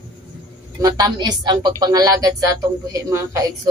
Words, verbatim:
matamis ang pagpangalagad sa atong buhi mga kaigsoon.